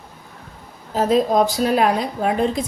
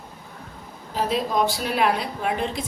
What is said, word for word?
അത് ഓപ്ഷണലാണ്, വേണ്ടവർക്ക്